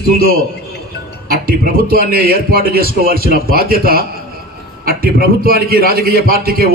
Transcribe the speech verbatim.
అట్టి ప్రభుత్వాన్ని ఏర్పాటు చేసుకోవాల్సిన బాధ్యత అట్టి ప్రభుత్వానికి రాజకీయ పార్టీకి